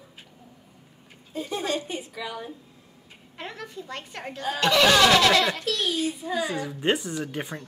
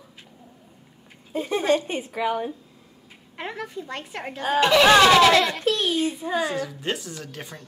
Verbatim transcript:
He's growling. I don't know if he likes it or doesn't. Uh, peas, huh? This is, this is a different